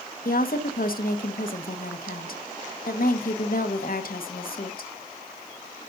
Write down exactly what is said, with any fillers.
He also proposed to make him prisons on that account. At length he prevailed with Aretas in his suit.